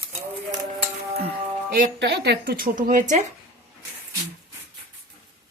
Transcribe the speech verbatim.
এই একটা এটা একটু ছোট হয়েছে,